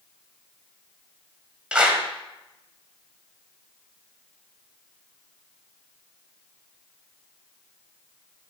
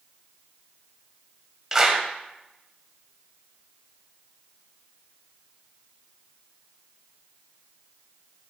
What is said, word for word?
(no speech)